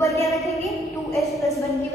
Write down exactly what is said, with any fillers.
ऊपर क्या रखेंगे, टू एच प्लस वन की